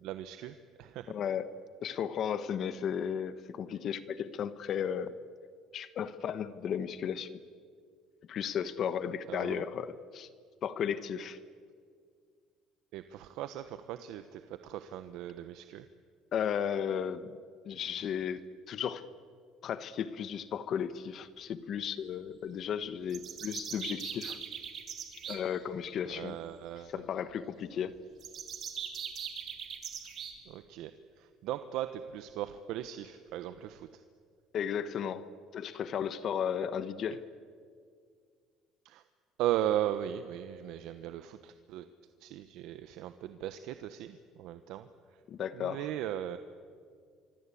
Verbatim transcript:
La muscu. Ouais, je comprends, c'est, mais c'est, c'est compliqué. Je suis pas quelqu'un de très, euh, je suis pas fan de la musculation. Je suis plus euh, sport euh, Ah. d'extérieur, euh, sport collectif. Et pourquoi ça? Pourquoi tu t'es pas trop fan de, de muscu? Euh, j'ai toujours pratiqué plus du sport collectif. C'est plus, euh, bah, déjà, j'ai plus d'objectifs euh, qu'en musculation. Ça me Euh, paraît plus compliqué. ok. Donc toi, t'es plus sport collectif, par exemple le foot. Exactement. Toi, tu préfères le sport euh, individuel? Euh, oui, oui, mais j'aime bien le foot aussi. J'ai fait un peu de basket aussi en même temps. D'accord. Mais euh,